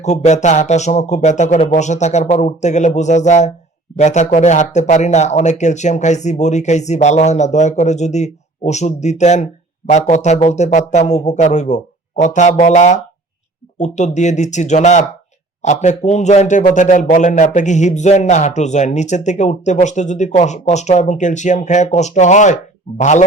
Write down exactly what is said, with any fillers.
খুব ব্যথা, হাঁটার সময় খুব ব্যথা করে, বসে থাকার পর উঠতে গেলে বোঝা যায় ব্যথা করে, হাঁটতে পারি না, অনেক ক্যালসিয়াম খাইছি, বড়ি খাইছি, ভালো হয় না, দয়া করে যদি ওষুধ দিতেন বা কথা বলতে পারতাম উপকার হইব। কথা বলা উত্তর দিয়ে দিচ্ছি জনাব। আপনি কোন জয়েন্টের কথাটা বলেন না, আপনি কি হিপ জয়েন্ট না হাঁটু জয়েন্ট? নিচের থেকে উঠতে বসতে যদি কষ্ট হয় এবং ক্যালসিয়াম খায় কষ্ট হয়, ভালো